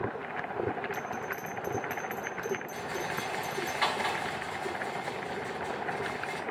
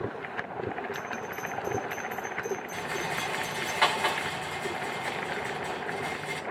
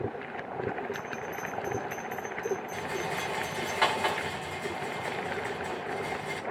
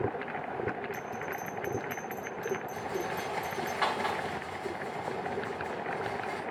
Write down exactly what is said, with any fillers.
(no speech)